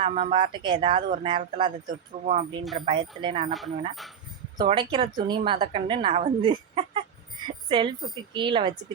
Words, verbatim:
நம்ம பாட்டுக்கு ஏதாவது ஒரு நேரத்தில் அதை தொற்றுவோம் அப்படின்ற பயத்தில் நான் என்ன பண்ணுவேன்னா துடைக்கிற துணி மதக்கண்டு நான் வந்து செல்ஃபுக்கு கீழே வச்சுக்கிட்டு